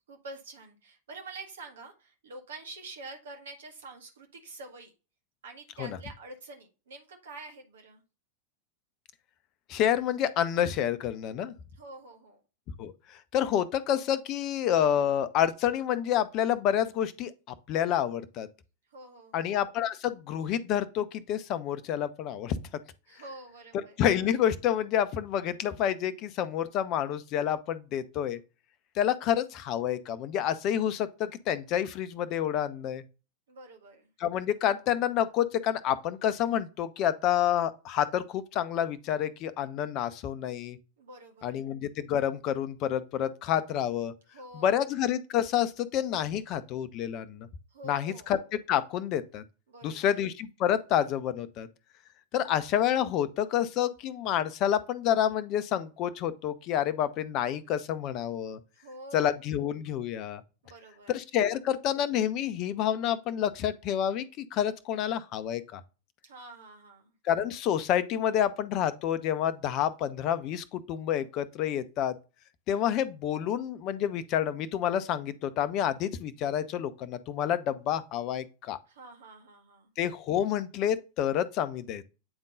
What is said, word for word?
खूपच छान. बरं मला एक सांगा, लोकांशी शेअर करण्याच्या सांस्कृतिक सवयी आणि हो ना. त्यातल्या अडचणी नेमकं काय आहेत बरं? शेअर म्हणजे अन्न शेअर करणं ना? हो, हो, हो. हो. तर होतं कसं, की अ, अडचणी म्हणजे आपल्याला बऱ्याच गोष्टी आपल्याला आवडतात हो, हो, आणि हो. आपण असं गृहीत धरतो, की ते समोरच्याला पण आवडतात. हो, तर बरोबर. पहिली गोष्ट म्हणजे आपण बघितलं पाहिजे, की समोरचा माणूस ज्याला आपण देतोय, त्याला खरंच हवंय का? म्हणजे असंही होऊ शकतं, की त्यांच्याही फ्रिजमध्ये एवढं अन्न आहे. बरोबर. का म्हणजे कारण त्यांना नकोच आहे. कारण आपण कसं म्हणतो, की आता हा तर खूप चांगला विचार आहे, की अन्न नासवू नये बरोबर. आणि म्हणजे ते गरम करून परत-परत खात राहावं. हो, बऱ्याच घरीत कसं असतं, ते नाही खात हो उरलेलं अन्न. हो, नाहीच खात, हो. ते टाकून देतात. दुसऱ्या बरोबर. दिवशी परत ताजं बनवतात. तर अशा वेळेला होतं कसं, की माणसाला पण जरा म्हणजे संकोच होतो, की अरे बापरे! नाही कसं म्हणावं? चला हो, घेऊन घेऊया. तर बरोबर. शेअर करताना नेहमी ही भावना आपण लक्षात ठेवावी, की खरंच कोणाला हवंय का? हां, हां, हां. कारण सोसायटीमध्ये आपण राहतो, जेव्हा दहा, पंधरा, वीस कुटुंब एकत्र येतात, तेव्हा हे बोलून म्हणजे विचारणं मी तुम्हाला सांगितलं होतं, आम्ही आधीच विचारायचो लोकांना, "तुम्हाला डब्बा हवाय का?" हां, हां, हां, हां. ते हो म्हटले तरच आम्ही द्यायचो.